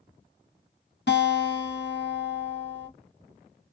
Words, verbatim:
(no speech)